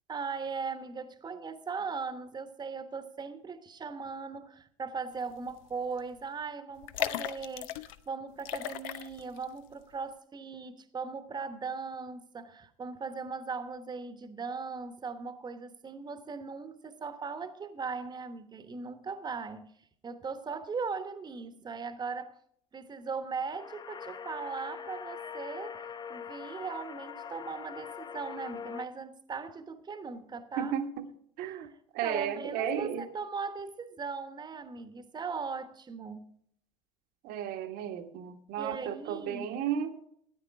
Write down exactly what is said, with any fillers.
Ai, é, amiga, eu te conheço há anos, eu sei, eu tô sempre te chamando para fazer alguma coisa. Ai, vamos correr, vamos pra academia, vamos pro CrossFit, vamos pra dança, vamos fazer umas aulas aí de dança, alguma coisa assim. Você nunca, você só fala que vai, né, amiga? E nunca vai. Eu tô só de olho nisso. Aí agora precisou o médico te falar para você vi realmente tomar uma decisão, né, amiga? Mas antes tarde do que nunca, tá? É, Pelo menos você é, tomou a decisão, né, amiga? Isso é ótimo. é mesmo. E Nossa, eu tô aí, bem.